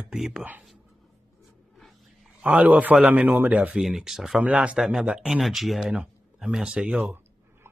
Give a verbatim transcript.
People. All who follow me know me there Phoenix. From last time I have that energy, you know. And I say, yo,